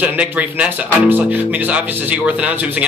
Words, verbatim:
Nick Drey Vanessa. I'm just like, I mean, it's obvious to see orthodontics using